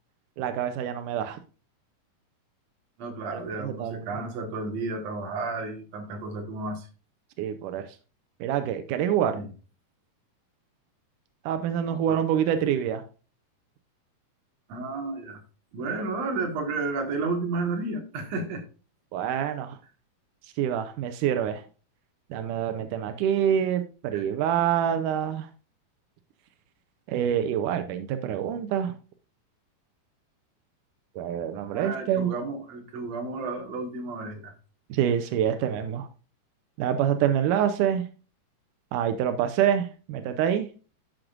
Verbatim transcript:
la cabeza ya no me da. No, claro, ya uno se Total. cansa todo el día, trabajar y tantas cosas que uno hace. Sí, por eso. Mira, que ¿queréis jugar? Estaba pensando en jugar un poquito de trivia. Ah, ya. Bueno, dale, para que gastéis la última energía. Bueno, sí va, me sirve. Dame meterme aquí, privada. Eh, igual, veinte preguntas. El nombre Ah, el que este. jugamos, el que jugamos la, la última vez. Sí, sí, este mismo. Dame pasarte el enlace. Ahí te lo pasé. Métete ahí.